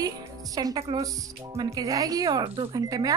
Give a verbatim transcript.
Santa Claus बन के जाएगी और दो घंटे में